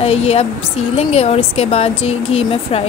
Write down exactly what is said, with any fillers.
ये अब सी लेंगे और इसके बाद जी घी में फ्राई